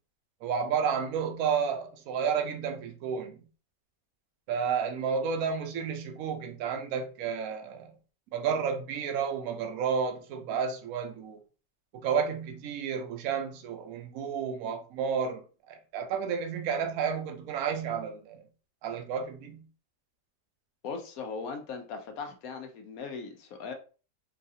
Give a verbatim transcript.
هو عبارة عن نقطة صغيرة جدا في الكون. فالموضوع ده مثير للشكوك. انت عندك آه، مجرة كبيرة ومجرات وثقب أسود و- وكواكب كتير وشمس ونجوم وأقمار. أعتقد إن في كائنات حية ممكن تكون عايشة على ال- على الكواكب دي. بص، هو انت انت فتحت يعني في دماغي سؤال